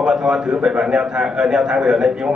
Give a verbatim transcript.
ปปทถือไปแบบแนวทางเอ่อแนวทางเดิมในปี